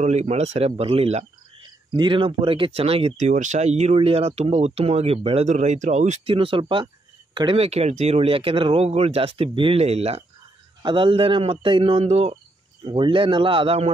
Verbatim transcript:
ಅದರಲ್ಲಿ ಮಳೆ ಸರಿಯಾಗಿ ಬರಲಿಲ್ಲ. ನೀರಿನ ಪೂರೈಕೆ ಚೆನ್ನಾಗಿತ್ತು ಈ ವರ್ಷ. ಈರುಳ್ಳಿಯನ್ನು ತುಂಬ ಉತ್ತಮವಾಗಿ ಬೆಳೆದ್ರು ರೈತರು. ಔಷಧಿನೂ ಸ್ವಲ್ಪ ಕಡಿಮೆ ಕೇಳ್ತು ಈರುಳ್ಳಿ, ಯಾಕೆಂದರೆ ರೋಗಗಳು ಜಾಸ್ತಿ ಬೀಳಲೇ ಇಲ್ಲ. ಅದಲ್ಲದೆ ಮತ್ತೆ ಇನ್ನೊಂದು ಒಳ್ಳೆ ನೆಲ ಹದ